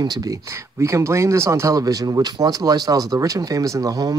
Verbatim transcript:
to be. We can blame this on television, which flaunts the lifestyles of the rich and famous in the homes